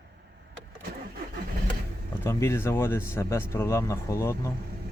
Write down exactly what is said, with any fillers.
Автомобіль заводиться без проблем на холодну.